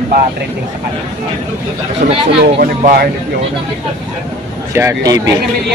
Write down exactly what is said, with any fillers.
Pa-trending sa kanila. Sulok-sulokan yung bahay ni Fiona. C R T V.